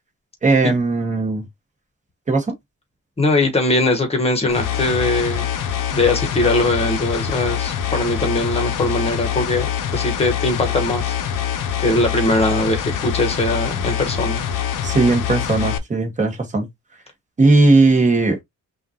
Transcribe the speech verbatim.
Y, Em, ¿qué pasó? no, y también eso que mencionaste de, de asistir a los eventos, esa es para mí también la mejor manera porque así te, te impacta más. Es la primera vez que escuches sea en persona. Sí, en persona, sí, tienes razón. Y